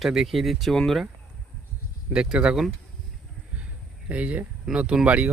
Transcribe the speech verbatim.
দেখিয়ে দিচ্ছি বন্ধুরা, দেখতে থাকুন। এই যে নতুন বাড়ি।